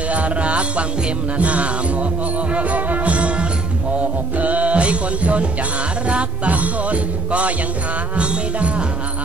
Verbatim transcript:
รักฟังเข็มหน้าหน้ามนโอ้เอ๋ยคนจนจะหารักสักคนก็ยังหาไม่ได้